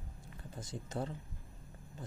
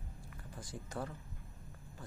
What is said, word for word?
kapasitor